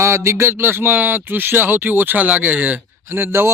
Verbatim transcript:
આ દિગ્ગજ પ્લસમાં ચૂસ્યા સૌથી ઓછા લાગે છે અને દવા